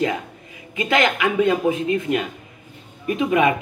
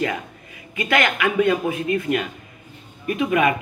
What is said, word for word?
Ya, kita yang ambil yang positifnya. Itu berarti